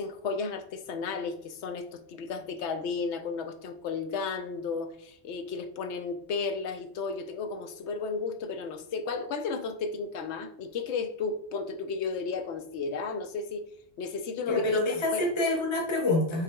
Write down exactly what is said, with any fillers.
joyas artesanales, que son estos típicas de cadena, con una cuestión colgando, eh, que les ponen perlas y todo. Yo tengo como súper buen gusto, pero no sé, ¿cuál, cuál de los dos te tinca más? ¿Y qué crees tú, ponte tú, que yo debería considerar? No sé si necesito uno que... Pero deja hacerte algunas preguntas.